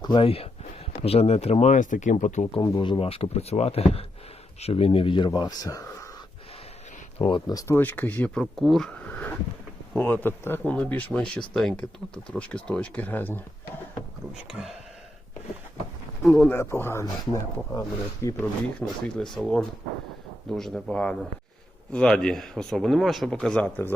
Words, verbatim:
Клей вже не тримає, з таким потолком дуже важко працювати, щоб він не відірвався. От, на стоечках є прокур. От, а так воно більш-менш чистеньке. Тут трошки стоечки грязні. Ручки. Ну непогано, непогано. Такий пробіг на світлий салон дуже непогано. Ззаді особо нема що показати.